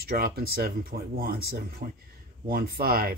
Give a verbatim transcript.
dropping seven point one, seven point one five.